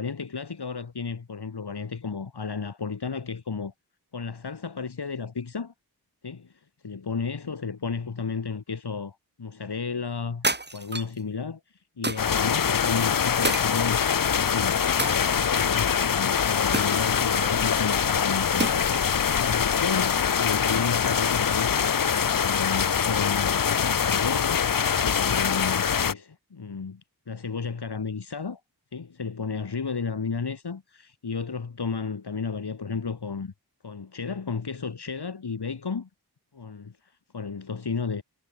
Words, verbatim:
variante clásica ahora tiene, por ejemplo, variantes como a la napolitana, que es como con la salsa parecida de la pizza, ¿sí? Se le pone eso, se le pone justamente el queso mozzarella o alguno similar, y además se pone un poco de jamón encima, ¿sí? Para terminar de dorarlo con sal y todo. Y después se utiliza lo que es eh, con cebolla, eh, que es mm, la cebolla caramelizada, ¿sí? Se le pone arriba de la milanesa, y otros toman también la variedad, por ejemplo, con, con cheddar, con queso cheddar y bacon, con, con el tocino